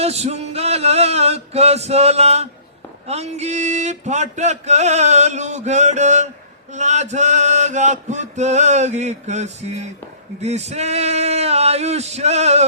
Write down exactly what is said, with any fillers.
शुंगाल कसला अंगी फाटक लुघड लाज गाखुत कसी दिसे आयुष्य